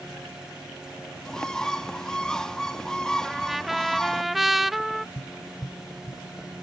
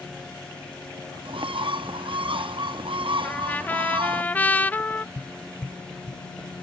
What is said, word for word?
(no speech)